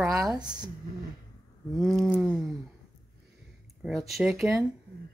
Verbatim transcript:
Fries. Mm-hmm. Mmm. Grilled chicken.